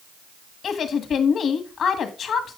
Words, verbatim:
If it had been me, I'd have chopped